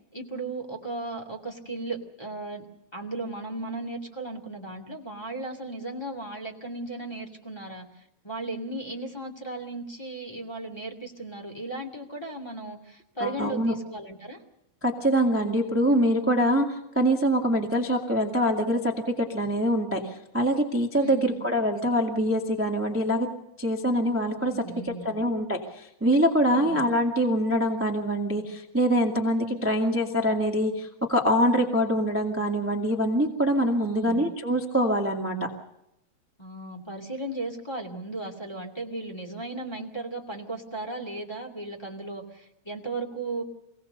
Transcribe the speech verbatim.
ఇప్పుడు ఒక, ఒక స్కిల్ ఆహ్, అందులో మనం, మనం నేర్చుకోవాలనుకున్న దాంట్లో వాళ్ళసలు నిజంగా వాళ్ళెక్కడి నుంచైనా నేర్చుకున్నారా? వాళ్ళెన్ని ఎన్ని ఎన్ని సంవత్సరాల నుంచి వాళ్ళు నేర్పిస్తున్నారు? ఇలాంటివి కూడా మనం ఆ! పరిగణలోకి అవును. తీసుకోవాలంటారా? ఖచ్చితంగా అండి. ఇప్పుడు మీరు కూడా కనీసం ఒక మెడికల్ షాప్‌కి వెళ్తే వాళ్ళ దగ్గర సర్టిఫికేట్‌లనేవి ఉంటాయి. అలాగే టీచర్ దగ్గరికి హ్మ్. కూడా వెళ్తే వాళ్ళు బీఎస్సీ గానివ్వండి, ఇలాగ చేశానని వాళ్ళకి కూడా హ్మ్. సర్టిఫికేట్స్ హ్మ్. అనేవి ఉంటాయి. వీళ్ళు కూడా అవును. అలాంటివి ఉండడం కానివ్వండి, లేదా ఎంతమందికి ట్రైన్ చేశారనేది ఒక ఆన్ రికార్డ్ ఉండడం కానివ్వండి, ఇవన్నీ కూడా మనం ముందుగానే ఆ! చూసుకోవాలనమాట. ఆ! పరిశీలన జేసుకోవాలి ముందు అసలు. అంటే వీళ్ళు నిజమైన మెంటర్‌గా పనికొస్తారా? లేదా? వీళ్ళకందులో ఎంతవరకు